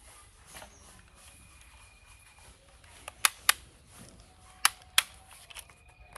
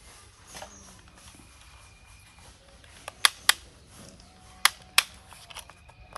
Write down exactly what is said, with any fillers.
(no speech)